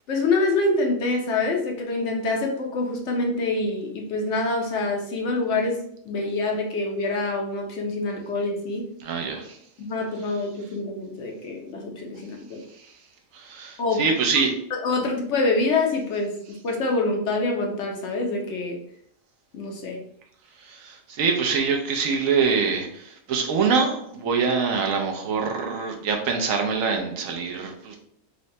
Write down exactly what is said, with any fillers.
Pues una vez lo intenté, ¿sabes? De que lo intenté hace poco justamente y, y pues nada, o sea, si iba a lugares, veía de que hubiera una opción sin alcohol en sí. Ah, ya. Me ha tomado de que simplemente de que las opciones sin alcohol. Sí, O pues sí. otro tipo de bebidas y pues fuerza de voluntad y aguantar, ¿sabes? De que, no sé. Sí, pues sí, yo que sí le... Pues uno, voy a a lo mejor ya pensármela en salir, pues,